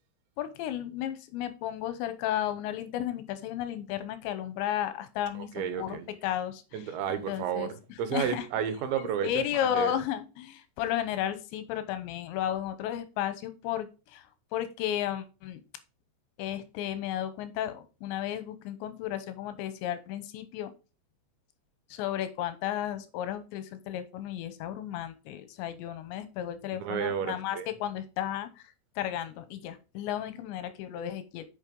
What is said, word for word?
Porque él me, me pongo cerca a una linterna, en mi casa hay una linterna que alumbra hasta mis Ok, ok. oscuros pecados. Ent- ay, por favor. Entonces, Entonces ahí, ahí es cuando en aprovechas serio, para leer. por lo general sí, pero también lo hago en otros espacios por, porque mm, este, me he dado cuenta, una vez busqué en configuración, como te decía al principio, sobre cuántas horas utilizo el teléfono y es abrumante. O sea, yo no me despego el Nueve teléfono nada horas, más que ¿qué? cuando está cargando y ya. Es la única manera que yo lo deje quieto.